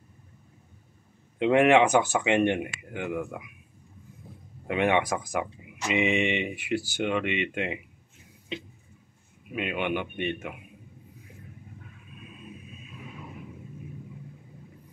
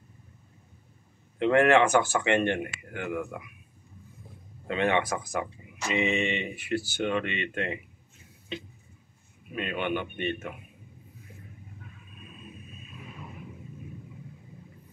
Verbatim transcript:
So, may nakasaksak yan dyan eh. Ito, ito, ito. So, may nakasaksak. May switch rito eh. May on-off dito.